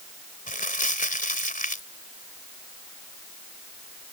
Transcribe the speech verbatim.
(no speech)